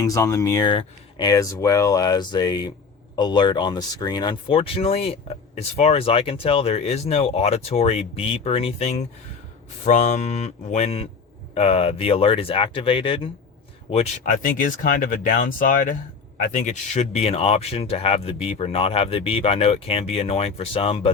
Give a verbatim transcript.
on the mirror as well as a alert on the screen. Unfortunately, as far as I can tell, there is no auditory beep or anything from when uh, the alert is activated, which I think is kind of a downside. I think it should be an option to have the beep or not have the beep. I know it can be annoying for some, but